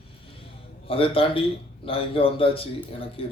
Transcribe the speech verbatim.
அதை தாண்டி நான் இங்கே வந்தாச்சு, எனக்கு